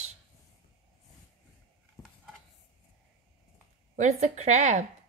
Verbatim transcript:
Where's the crab?